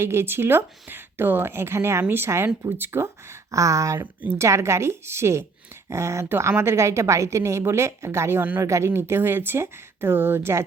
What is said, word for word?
গেছিলো। তো এখানে আমি, সায়ন, পুচকো আর যার গাড়ি সে। তো আমাদের গাড়িটা বাড়িতে নেই বলে গাড়ি অন্যর গাড়ি নিতে হয়েছে। তো যা